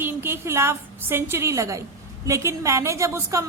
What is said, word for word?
team के खिलाफ century लगाई, लेकिन मैंने जब उसका